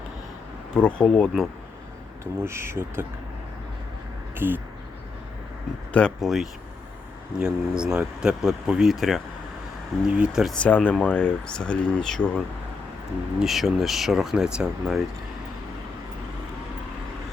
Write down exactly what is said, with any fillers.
прохолодно, тому що такий теплий, я не знаю, тепле повітря, ні вітерця немає, взагалі нічого, нічого не шарохнеться навіть.